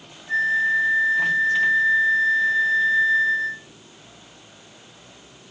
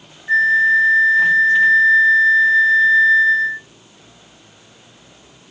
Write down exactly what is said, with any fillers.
(no speech)